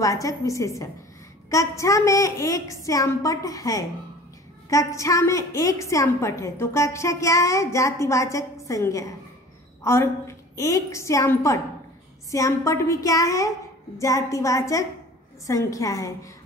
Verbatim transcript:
वाचक विशेषण। कक्षा में एक श्यामपट है, कक्षा में एक श्यामपट है तो कक्षा क्या है, जातिवाचक संज्ञा है। और एक श्यामपट, श्यामपट भी क्या है, जातिवाचक संख्या है।